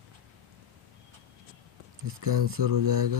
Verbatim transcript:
इसका आंसर हो जाएगा